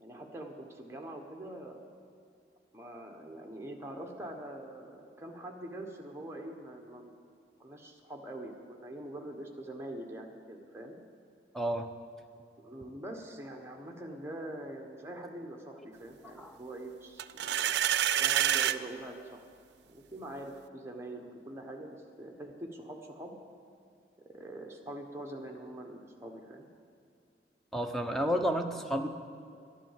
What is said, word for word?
يعني حتى لما كنت في الجامعة وكده، ما يعني ايه، اتعرفت على كام حد كده، بس اللي هو ايه، ما ما كناش صحاب قوي، كنا ايه مجرد قشطة زمايل يعني كده، فاهم. اه. بس يعني عامة ده مش أي حد يبقى صاحبي، فاهم يعني، هو إيه، مش مش أي حد أقدر أقول عليه صاحبي. يعني في معارف وفي زمايل وفي كل حاجة، بس حتة صحاب صحاب، آه، صحابي بتوع زمان هم اللي صحابي، فاهم. اه فاهم، انا برضه عملت صحاب